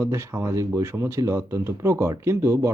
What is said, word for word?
মধ্যে সামাজিক বৈষম্য ছিল অত্যন্ত প্রকট, কিন্তু